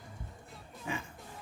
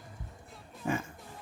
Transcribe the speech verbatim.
อ่ะ